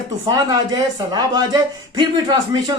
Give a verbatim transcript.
तूफान आ जाए, सैलाब आ जाए, फिर भी ट्रांसमिशन